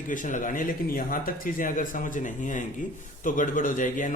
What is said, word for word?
Equation लगानी है, लेकिन यहाँ तक चीजें अगर समझ नहीं आएंगी तो गड़बड़ हो जाएगी।